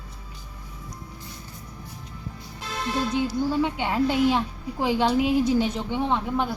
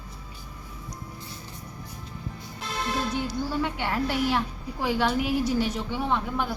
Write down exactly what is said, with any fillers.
ਦਲਜੀਤ ਨੂੰ ਤਾਂ ਮੈਂ ਕਹਿਣ ਡਈ ਆ ਕਿ ਕੋਈ ਗੱਲ ਨਹੀਂ, ਅਸੀਂ ਜਿੰਨੇ ਜੋਗੇ ਹੋਵਾਂਗੇ ਮਦਦ